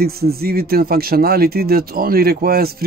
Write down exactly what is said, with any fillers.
extensivity and functionality that only requires